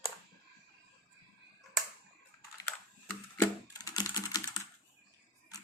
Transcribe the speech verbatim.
(no speech)